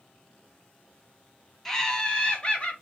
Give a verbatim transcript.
(no speech)